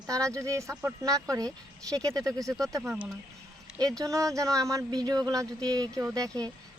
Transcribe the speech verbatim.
তারা যদি সাপোর্ট না করে সেক্ষেত্রে তো কিছু করতে পারবো না। এর জন্য যেন আমার ভিডিওগুলো যদি কেউ দেখে